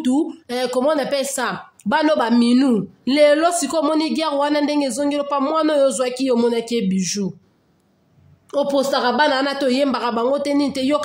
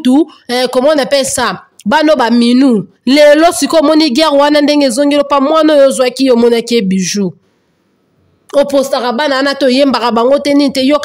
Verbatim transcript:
tout eh, comment on appelle ça bano ba minu lelo siko moni guerre wana ndenge zongelo pa mwana yozwa ki yo monake bijou opostara bana na to yembaka bango tenite yo